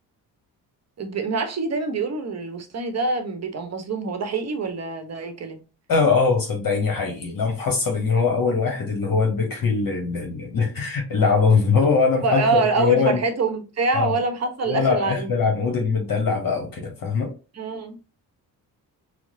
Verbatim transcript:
ب ما اعرفش ليه دايما بيقولوا إن الوسطاني ده بيبقى مظلوم، هو ده حقيقي ولا ده اي كلام؟ اه اه صدقيني حقيقي، لا محصل ان هو اول واحد اللي هو البكري اللي, اللي, اللي على الله، ولا ف- محصل اه ان اول هو ال- فرحتهم بتاع اه، ولا محصل الاخر ولا احنا العنب. العنقود المدلع بقى وكده، فاهمه؟ اه.